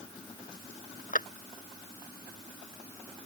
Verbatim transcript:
(no speech)